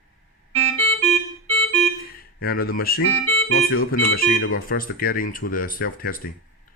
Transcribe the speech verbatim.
And the machine, once you open the machine, it will first get into the self-testing.